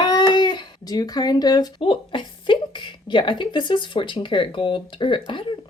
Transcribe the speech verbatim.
I do kind of, well, I think, yeah, I think this is fourteen karat gold, or I don't,